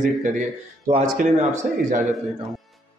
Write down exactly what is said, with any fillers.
Visit करिए। तो आज के लिए मैं आपसे इजाज़त लेता हूँ।